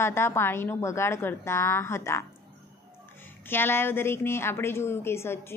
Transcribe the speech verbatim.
હતા, પાણીનો બગાડ કરતા હતા. ખ્યાલ આવ્યો દરેકને? આપણે જોયું કે સચિન